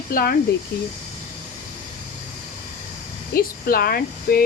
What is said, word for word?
plant देखिए, इस plant पे